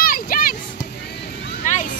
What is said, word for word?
James! Nice!